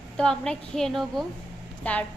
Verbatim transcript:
তো আমরা খেয়ে নেবো, তার